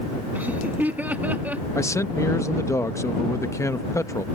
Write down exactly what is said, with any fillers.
I sent Mears and the dogs over with a can of petrol.